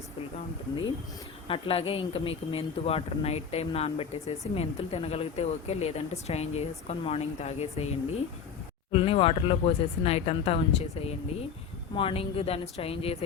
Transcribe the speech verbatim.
పీస్ఫుల్గా ఉంటుంది. అట్లాగే ఇంకా మీకు మెంతు వాటర్ నైట్ టైం నానబెట్టేసేసి మెంతులు తినగలిగితే ఓకే, లేదంటే స్ట్రైన్ చేసేసుకొని మార్నింగ్ తాగేసేయండి. మెంతుల్ని వాటర్లో పోసేసి నైట్ అంతా ఉంచేసేయండి. మార్నింగ్ దాన్ని స్ట్రైన్ చేసే